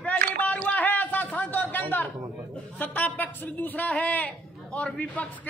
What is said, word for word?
पहली बार हुआ है ऐसा संसद के अंदर, सत्ता पक्ष दूसरा है और विपक्ष